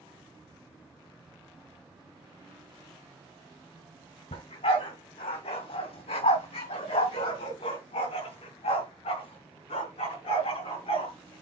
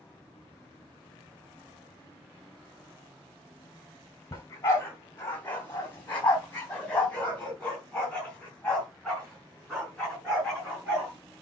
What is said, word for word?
(no speech)